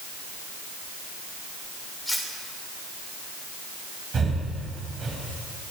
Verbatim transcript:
(no speech)